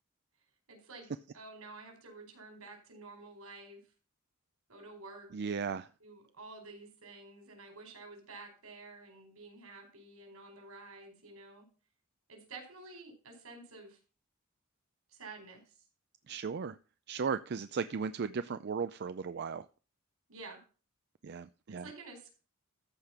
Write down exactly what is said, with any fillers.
It's like, "Oh, now I have to return back to normal life, go to work, and Yeah. do all these things, and I wish I was back there and being happy and on the rides," you know? It's definitely a sense of sadness. Sure. Sure, 'cause it's like you went to a different world for a little while. Yeah. Yeah, It's yeah. like an es